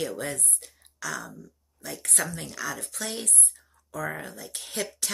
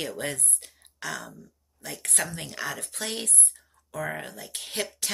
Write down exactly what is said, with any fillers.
it was um, like something out of place or like hip